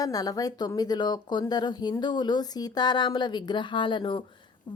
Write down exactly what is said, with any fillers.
నలభై తొమ్మిదిలో కొందరు హిందువులు సీతారాముల విగ్రహాలను